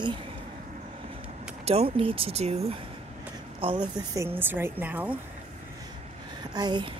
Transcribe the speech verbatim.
don't need to do all of the things right now. I